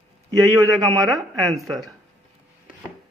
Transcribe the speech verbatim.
यही हो जाएगा हमारा आंसर।